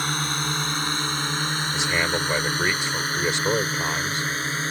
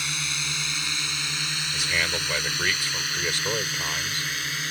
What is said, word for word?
was handled by the Greeks from prehistoric times.